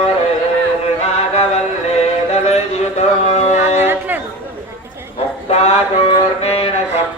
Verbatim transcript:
నాగవల్లేదలయుతో ముక్తాచూర్ణేన